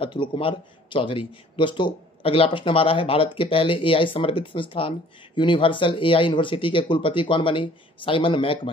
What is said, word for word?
अतुल कुमार चौधरी। दोस्तों अगला प्रश्न हमारा है, भारत के पहले एआई समर्पित संस्थान यूनिवर्सल एआई यूनिवर्सिटी के कुलपति कौन बने? साइमन मैक बने।